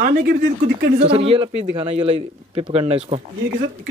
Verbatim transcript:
आने की भी कोई दिक्कत नहीं सर। ये वाला पीस दिखाना, ये वाला पे पकड़ना इसको। ये सर